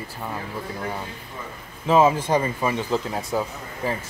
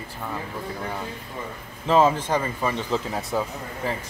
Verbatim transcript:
Time looking around. No, I'm just having fun just looking at stuff. Thanks.